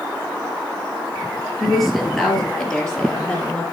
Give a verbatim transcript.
At least ten thousand, I dare say.